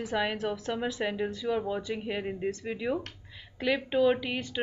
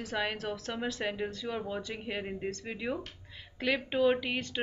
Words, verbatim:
Designs of summer sandals you are watching here in this video. Clip toe, T-strap